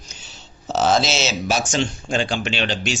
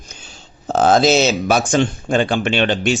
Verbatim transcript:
அதே பாக்ஸன்கிற கம்பெனியோட பி